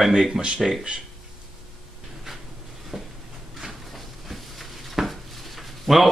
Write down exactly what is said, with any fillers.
I make mistakes. Well,